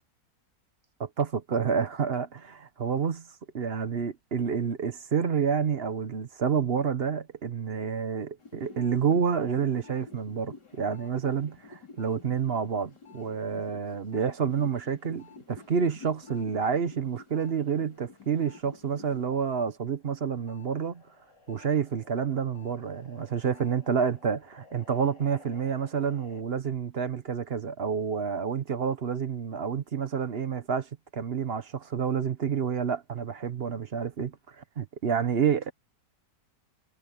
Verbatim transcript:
اتفق. هو بص يعني ال ال السر يعني او السبب ورا ده ان اللي جوه غير اللي شايف من بره. يعني مثلا لو اتنين مع بعض وبيحصل منهم مشاكل، تفكير الشخص اللي عايش المشكلة دي غير التفكير الشخص مثلا اللي هو صديق مثلا من بره وشايف الكلام ده من بره. يعني مثلا شايف ان انت لا انت انت غلط مية في المية مثلا ولازم تعمل كذا كذا، او او انت غلط ولازم، او انت مثلا ايه ما ينفعش تكملي مع الشخص ده ولازم تجري، وهي لا انا بحبه وانا مش عارف ايه. يعني ايه.